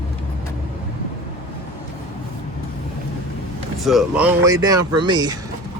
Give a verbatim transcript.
It's a long way down for me.